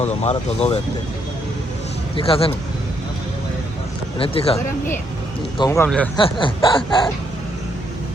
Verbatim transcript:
મારે તો જોવે જ તે તીખા છે ને નથી તીખા તો હું કામ લે